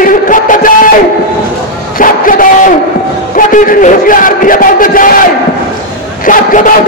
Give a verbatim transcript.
করতে চাই, ছাত্র দল কঠিন হুঁশিয়ার দিয়ে বলতে চাই, ছাত্র দল